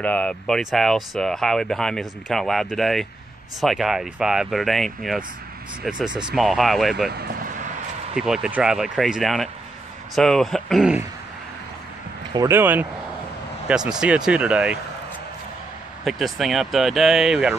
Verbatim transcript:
Uh, buddy's house, uh, highway behind me is going to be kind of loud today. It's like I eighty-five, but it ain't. You know, it's it's just a small highway, but people like to drive like crazy down it. So what we're doing, got some C O two today. Picked this thing up the other day. We got a